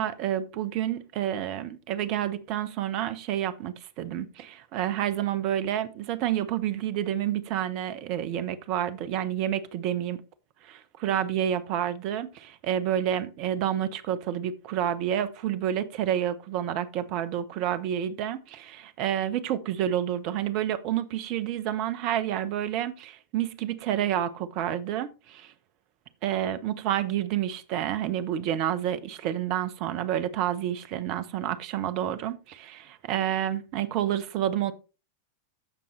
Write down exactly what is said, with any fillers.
Bugün eve geldikten sonra şey yapmak istedim. Her zaman böyle zaten yapabildiği dedemin bir tane yemek vardı. Yani yemekti demeyeyim, kurabiye yapardı. Böyle damla çikolatalı bir kurabiye. Full böyle tereyağı kullanarak yapardı o kurabiyeyi de. Ve çok güzel olurdu. Hani böyle onu pişirdiği zaman her yer böyle mis gibi tereyağı kokardı. Eee, mutfağa girdim işte hani bu cenaze işlerinden sonra böyle taziye işlerinden sonra akşama doğru. Eee, hani kolları sıvadım,